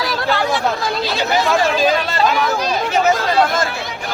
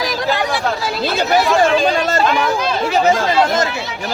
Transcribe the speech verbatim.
நீங்க பேசுறது நல்லா இருக்கு.